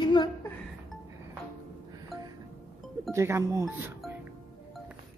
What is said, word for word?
Llegamos.